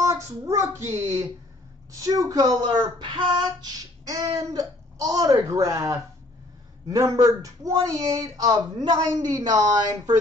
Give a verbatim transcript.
Rookie two-color patch and autograph numbered twenty-eight of ninety-nine for